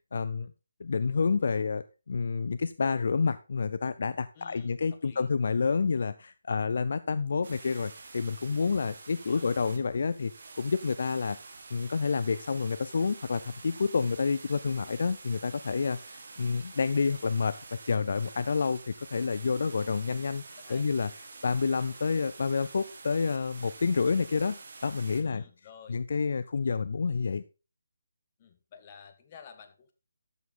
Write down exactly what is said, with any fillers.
ờm, định hướng về, ờ, ừm, những cái spa rửa mặt mà người ta đã đặt Ừm, tại những cái hợp trung tâm lý. thương mại lớn như là, ờ, Landmark tám mốt này kia rồi. Thì mình cũng muốn là cái chuỗi gội đầu như vậy á, thì cũng giúp người ta là, ừm, có thể làm việc xong rồi người ta xuống, hoặc là thậm chí cuối tuần người ta đi trung tâm thương mại đó, thì người ta có thể, a, ừm, đang đi hoặc là mệt và chờ đợi một ai đó lâu thì có thể là vô đó gội đầu nhanh nhanh, Rất cỡ hay. như là ba mươi lăm tới, ơ, ba mươi lăm phút tới, ơ, một tiếng rưỡi này kia đó. Đó, mình nghĩ là Ừm, rồi. những cái, ơ, khung giờ mình muốn là như vậy. Ừm, vậy là tính ra là bạn cũng